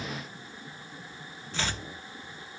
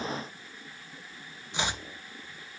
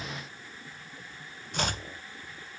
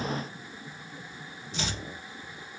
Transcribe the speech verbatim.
(no speech)